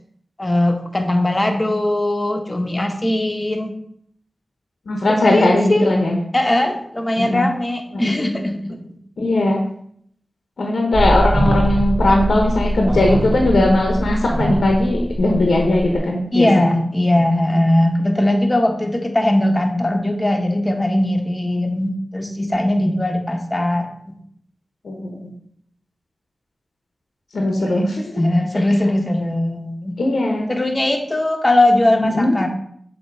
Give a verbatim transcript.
uh, kentang balado, cumi asin. Masak sehari-hari gitu lah ya. Uh-uh, lumayan hmm. rame. Iya. Karena kan kayak orang-orang yang perantau misalnya kerja itu kan juga males masak pagi-pagi, udah beli aja gitu kan. Iya, iya. Kebetulan juga waktu itu kita handle kantor juga, jadi tiap hari ngirim, terus sisanya dijual di pasar. Seru-seru. Seru-seru seru. Iya. Serunya itu kalau jual masakan.